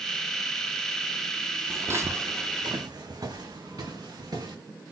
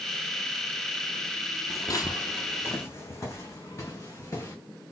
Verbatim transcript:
(no speech)